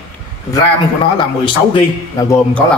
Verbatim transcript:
RAM của nó là mười sáu gi ga bai, là gồm có là